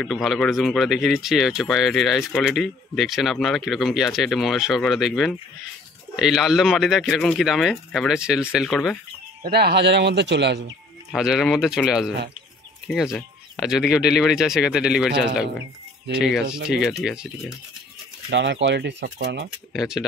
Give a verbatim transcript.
একটু ভালো করে জুম করে দেখিয়ে দিচ্ছি। এই হচ্ছে পায়রাটি রাইস কোয়ালিটি, দেখছেন আপনারা কীরকম কি আছে, একটু মনের সহকারে দেখবেন। এই লালদম মাটিটা কীরকম কি দামে অ্যাভারেজ সেল সেল করবে? এটা হাজারের মধ্যে চলে আসবে, হাজারের মধ্যে চলে আসবে, ঠিক আছে। আর যদি কেউ ডেলিভারি চায় সেক্ষেত্রে ডেলিভারি চার্জ লাগবে, ঠিক আছে ঠিক আছে ঠিক আছে ঠিক আছে। ডানার কোয়ালিটি সব করানো হচ্ছে।